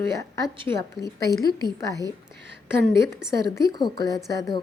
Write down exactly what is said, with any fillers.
आजची आपली पहिली टीप आहे, थंडीत सर्दी खोकल्याचा धोका